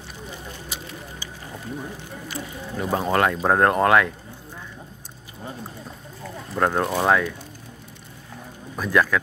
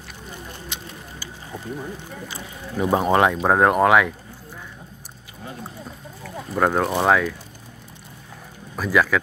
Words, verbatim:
Ini Bang Olay, Bradel Olay. Bradel Olay. Jaket